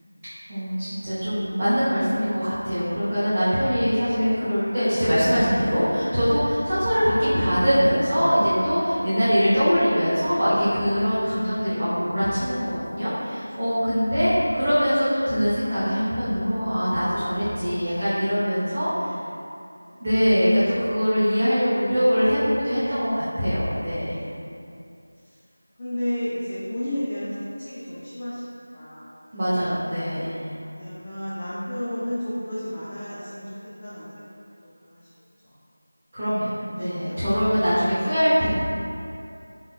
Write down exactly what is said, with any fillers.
어 진짜 좀 맞는 말씀인 것 같아요. 그러니까는 남편이 사실 그럴 때 진짜 말씀하신 대로 저도 상처를 받긴 받으면서 이제 또 옛날 일을 떠올리면서 막 이렇게 그런 감정들이 막 몰아치는 거거든요. 어 근데 그러면서 또 드는 생각이 한편으로 '아 나도 저랬지.' 약간 이러면서 네 그러니까 또 그거를 이해하려고 노력을 해 보기도 했던 것 같아요. 네. 근데 이제 본인에 대한 자책이 좀 심하시니까 맞아요. 네. 어 약간 남편은 좀 '그러지 말았으면 좋겠다.' 남편은 그런 생각하시겠죠. 그럼요. 네. 그러시다가 저러면 나중에 후회할 텐